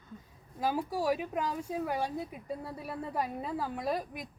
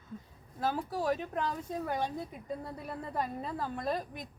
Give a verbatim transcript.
നമുക്ക് ഒരു പ്രാവശ്യം വിളഞ്ഞ് കിട്ടുന്നതിൽ നിന്ന് തന്നെ നമ്മൾ വിത്ത്